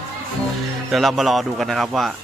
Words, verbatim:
เดี๋ยวเรามารอดูกันนะครับว่า